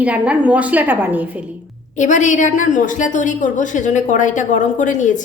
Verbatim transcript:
রান্নার মশলাটা বানিয়ে ফেলি। এবার এই রান্নার মশলা তৈরি করব, সেজন্য কড়াইটা গরম করে নিয়েছি।